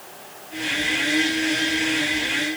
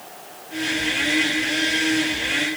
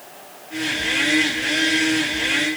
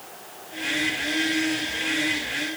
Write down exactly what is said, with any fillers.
(no speech)